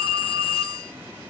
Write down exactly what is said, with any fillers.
(no speech)